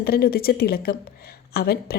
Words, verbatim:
ചന്ദ്രൻ ഉദിച്ച തിളക്കം അവൻ